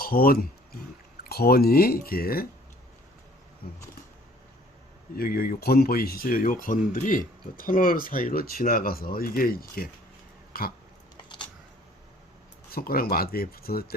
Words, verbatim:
건, 건이 이렇게 여기 여기 건 보이시죠? 요 건들이 터널 사이로 지나가서 이게 이게 각 손가락 마디에 붙어서